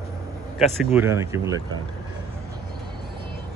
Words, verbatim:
Ficar segurando aqui, molecada.